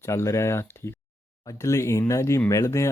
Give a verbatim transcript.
ਚੱਲ ਰਿਹਾ ਆ ਠੀਕ ਅੱਜ ਲਈ ਇੰਨਾ ਜੀ। ਮਿਲਦੇ ਹਾਂ